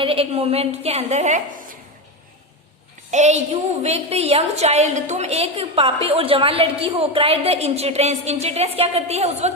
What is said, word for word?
मेरे एक मोमेंट के अंदर है, ए यू विक्ड यंग चाइल्ड, तुम एक पापी और जवान लड़की हो। क्राइड द इंचिट्रेंस, इंचिट्रेंस क्या करती है उस वक्त